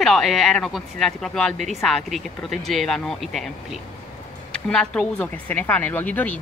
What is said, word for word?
però eh, erano considerati proprio alberi sacri che proteggevano i templi. Un altro uso che se ne fa nei luoghi d'origine